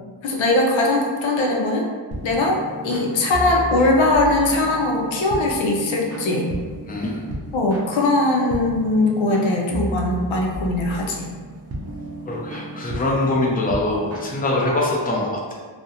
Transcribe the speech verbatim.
그래서 내가 가장 걱정되는 거는 내가 이 사람, 올바른 상황으로 키워낼 수 있을지 음. 어, 그런 거에 대해 좀 많이, 많이 고민을 하지. 그렇게 그런 고민도 나도 생각을 해봤었던 것 같아.